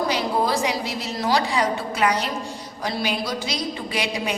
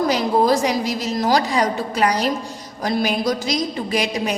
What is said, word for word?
mangoes and we will not have to climb one mango tree to get mango.